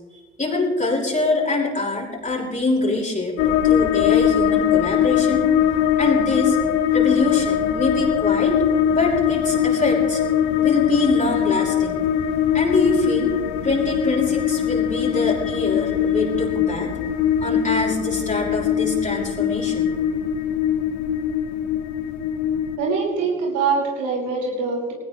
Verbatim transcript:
Even culture and art are being reshaped through A I human collaboration, and this revolution may be quiet, but its effects will be long lasting. And do you feel twenty twenty-six will be the year we took back on as the start of this transformation? When I think about climate adaptation,